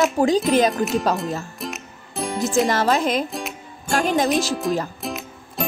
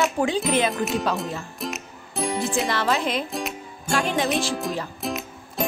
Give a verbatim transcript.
पुढील क्रियाकृती पाहूया, जिचे नाव आहे काही नवीन शिकूया.